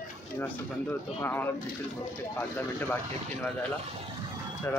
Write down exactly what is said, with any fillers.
तीन वाजता बंद होतो, पण आम्हाला तिथे बहुतेक पाच दहा मिनटं बाकी आहेत तीन वाजायला. तर